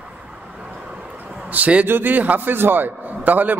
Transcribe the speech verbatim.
সে যদি হাফেজ হয় তাহলে